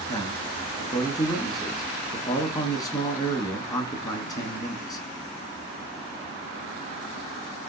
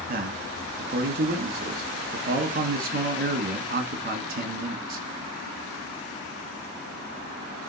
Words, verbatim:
Now, according to witnesses, the fall upon this small area occupied ten minutes.